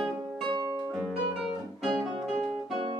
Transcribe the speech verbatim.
(no speech)